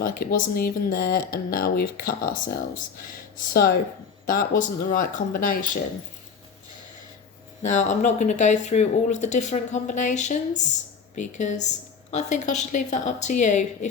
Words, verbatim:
like it wasn't even there, and now we've cut ourselves. So that wasn't the right combination. Now I'm not going to go through all of the different combinations because I think I should leave that up to you. If